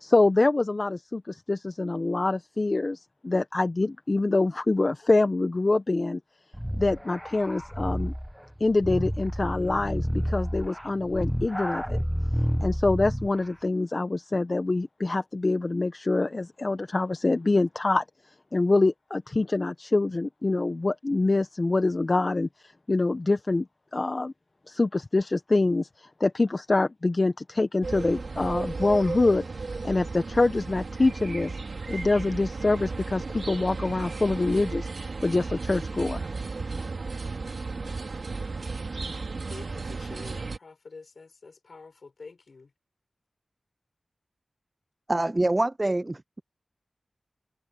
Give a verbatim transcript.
So there was a lot of superstitions and a lot of fears that I did, even though we were a family we grew up in, that my parents um, inundated into our lives because they was unaware and ignorant of it. And so that's one of the things I would say that we have to be able to make sure, as Elder Tarver said, being taught and really uh, teaching our children, you know, what myths and what is of God and, you know, different uh, superstitious things that people start begin to take into the uh, grownhood. And if the church is not teaching this, it does a disservice because people walk around full of religious but just a church goer. Prophetess, that's that's powerful. Thank you. Uh, yeah, one thing